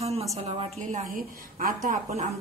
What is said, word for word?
छान मसाला वाटलेला आहे. आता आपण